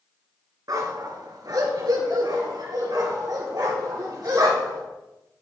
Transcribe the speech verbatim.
(no speech)